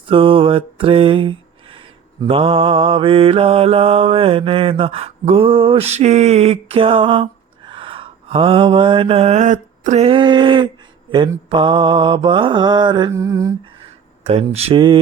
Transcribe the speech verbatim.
സ്തുവത്രേ നാവിലവനെ ഘോഷിക്കാം അവനത്രേ N പാപഹരൻ തൻ